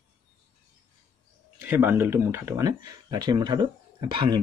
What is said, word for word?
সেই বান্ডলটো মুঠাটো মানে গাঁঠিৰ মুঠাটো ভাঙিব